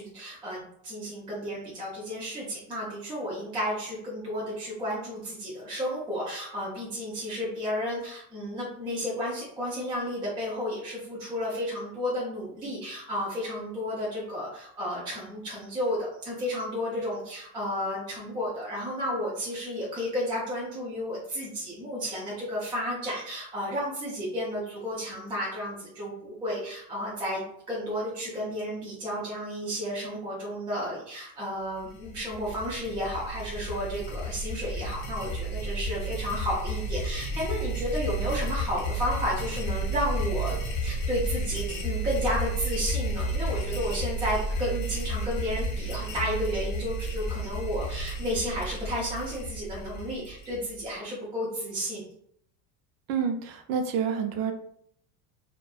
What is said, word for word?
去呃进行跟别人比较这件事情。那的确，我应该去更多的去关注自己的生活，呃，毕竟其实别人嗯那那些光鲜光鲜亮丽的背后，也是付出了非常多的努力啊、非常多的这个呃成成就的，那非常多这种呃成果的。然后那我其实也可以更加专注于我自己目前的这个发展，呃，让自己变得足够强大，这样子就不会呃再更多的去跟别人比较这样一些生活中的呃生活方式也好，还是说这个薪水也好，那我觉得这是非常好的一点。哎，那你觉得有没有什么好的方法，就是能让我对自己嗯更加的自信呢？因为我觉得我现在跟经常跟别人比，很大一个原因就是可能我内心还是不太相信自己的能力，对自己还是不够自信。嗯，那其实很多人